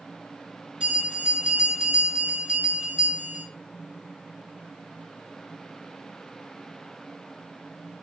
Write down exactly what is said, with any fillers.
(no speech)